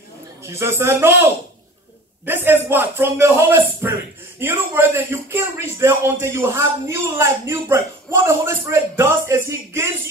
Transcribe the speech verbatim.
Jesus said, no. This is what? From the Holy Spirit. You know, brother, you can't reach there until you have new life, new birth. What the Holy Spirit does is he gives